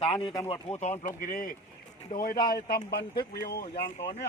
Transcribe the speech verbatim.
สถานีตำรวจภูธรพรหมคีรีโดยได้ทำบันทึกวิดีโออย่างต่อเนื่อง